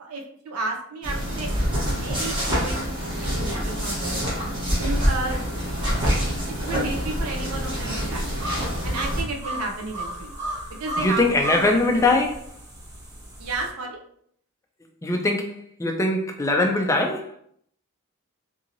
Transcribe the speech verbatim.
If you ask me, I would say maybe uh, it will hate me for anyone who thinks that. And I think it will happen eventually. Because they You have think to learn. eleven will die? Yeah, sorry? You think you think eleven will die?